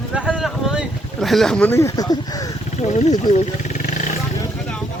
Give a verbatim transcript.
لا لا لا لا لا